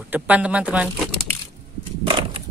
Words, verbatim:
depan teman-teman.